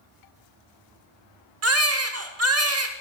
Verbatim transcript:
(no speech)